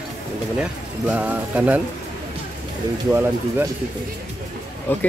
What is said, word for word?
teman-teman ya. Sebelah kanan ada jualan juga di situ. Oke.